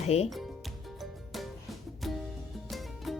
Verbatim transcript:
आहे.